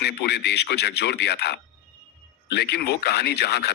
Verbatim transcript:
ने पूरे देश को झकझोर दिया था। लेकिन वो कहानी जहां